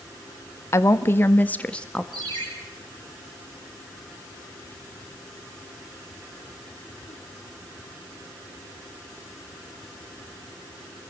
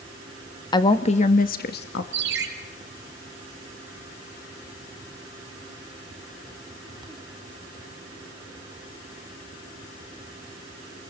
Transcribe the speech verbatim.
I won't be your mistress. I'll...